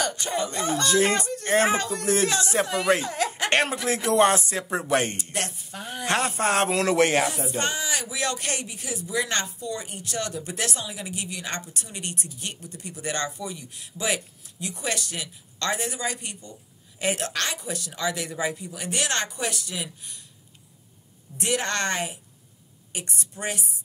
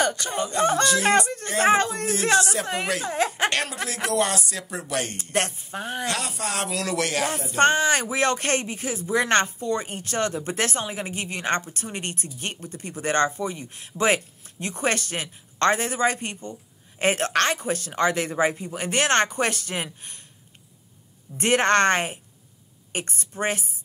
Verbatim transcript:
Jinx, amicably separate. Amicably go our separate ways. That's fine. High five on the way out the door. That's fine. We're okay because we're not for each other. But that's only going to give you an opportunity to get with the people that are for you. But you question, are they the right people? And I question, are they the right people? And then I question, did I express